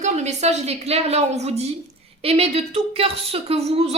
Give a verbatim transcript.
Le message il est clair, là on vous dit aimez de tout cœur ce que vous